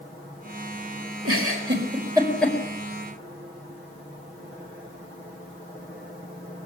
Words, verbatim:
(no speech)